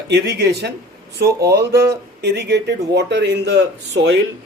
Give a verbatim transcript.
irrigation. So all the irrigated water in the soil